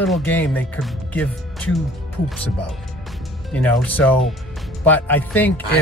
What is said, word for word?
little game they could give two poops about, you know, so, but I think if